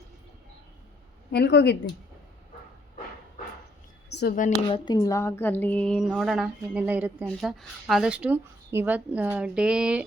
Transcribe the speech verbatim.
ಎಲ್ಗೋಗಿದ್ದೆ so ಬನ್ನಿ ಇವತ್ತಿನ ಲಾಗಲ್ಲಿ ನೋಡೋಣ ಏನೆಲ್ಲ ಇರುತ್ತೆ ಅಂತ. ಆದಷ್ಟು ಇವತ್ತು ಡೇ